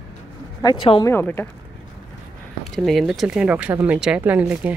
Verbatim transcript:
भाई छाँव में हो बेटा। चलिए अंदर चलते हैं, डॉक्टर साहब हमें चाय पिलाने लगे हैं।